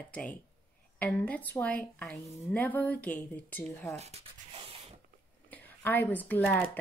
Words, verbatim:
that day, and that's why I never gave it to her. I was glad that